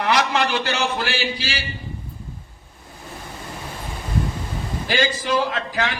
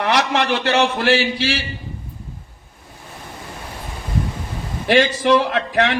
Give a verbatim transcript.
महात्मा ज्योतिराव फुले इनकी एक सौ अट्ठानवे